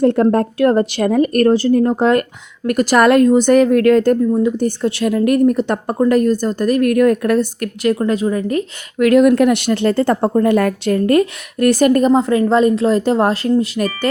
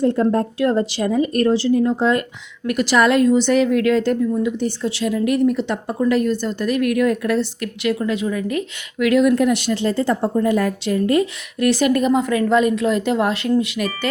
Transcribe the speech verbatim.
Welcome back to our channel. ఈరోజు నేను ఒక మీకు చాలా యూజ్ అయ్యే వీడియో అయితే మీ ముందుకు తీసుకొచ్చానండి. ఇది మీకు తప్పకుండా యూజ్ అవుతుంది. వీడియో ఎక్కడ స్కిప్ చేయకుండా చూడండి. వీడియో కనుక నచ్చినట్లయితే తప్పకుండా లైక్ చేయండి. రీసెంట్గా మా ఫ్రెండ్ వాళ్ళ ఇంట్లో అయితే వాషింగ్ మిషన్ అయితే